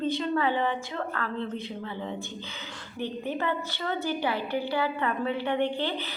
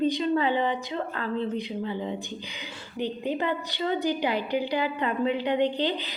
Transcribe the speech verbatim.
ভীষণ ভালো আছো, আমিও ভীষণ ভালো আছি। দেখতেই পাচ্ছ যে টাইটেলটা আর থাম্বনেলটা দেখে